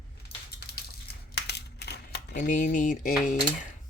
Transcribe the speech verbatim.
And then you need a